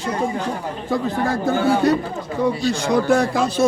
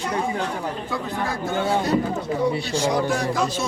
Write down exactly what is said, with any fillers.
চব্বিশ টাকা রাখেন চব্বিশশো টাকা